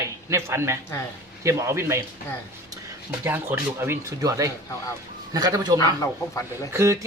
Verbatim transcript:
ในฝันไหมเฮียหมอวินไปหมดย่างขนลุกอวินสุดยอดเลยนะครับท่านผู้ชมนะเราความฝันไปเลยคือ